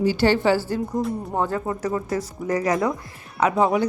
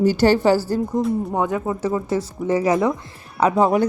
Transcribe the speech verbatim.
মিঠাই first দিন খুব মজা করতে করতে স্কুলে গেল। আর ভগবানের